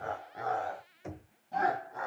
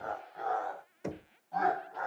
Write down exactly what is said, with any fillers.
(no speech)